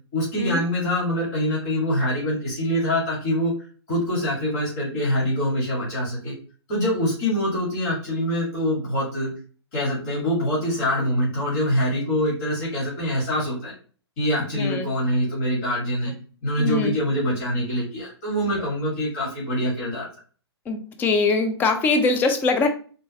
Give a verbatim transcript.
उसकी हुँ, गैंग में था मगर कहीं न कहीं वो हैरी बन इसीलिए था ताकि वो खुद को सैक्रिफाइस करके हैरी को हमेशा बचा सके। तो जब उसकी मौत होती है एक्चुअली में तो बहुत कह सकते हैं वो बहुत ही सैड मोमेंट था और जब हैरी को एक तरह से कह सकते हैं एहसास होता है कि ये एक्चुअली में हुँ, कौन है, ये तो मेरे गार्डियन है। इन्होंने जो भी हुँ। किया मुझे बचाने के लिए किया। तो वो मैं कहूँगा कि काफ़ी बढ़िया किरदार था। जी, काफ़ी दिलचस्प लग रहा है।